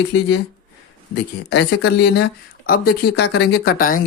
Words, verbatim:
लिख लीजिए। देखिए ऐसे कर लिए ना। अब देखिए क्या करेंगे, कटाएंगे।